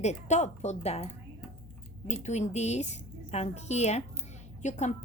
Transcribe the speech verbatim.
the top of that, between this and here, you can